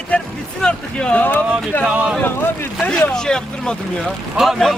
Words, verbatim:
Yeter bitsin artık ya. Ya abi tamam. Abi ben hiçbir şey yaptırmadım ya. Abi